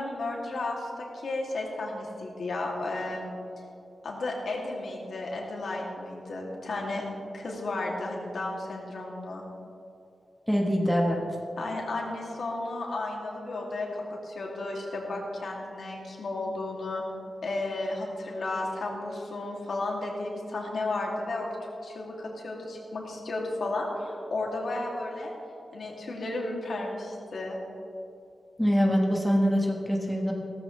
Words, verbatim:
North şey sahnesiydi ya. E, adı Ed miydi? Adelaide miydi? Bir tane kız vardı hani Down sendromlu. Ediydi evet. Yani annesi onu aynalı bir odaya kapatıyordu. İşte bak kendine kim olduğunu e, hatırla, sen busun falan dediği bir sahne vardı ve orada çok çığlık atıyordu, çıkmak istiyordu falan. Orada baya böyle hani tüyleri ürpermişti. Ay, evet bu sahne de çok kötüydü.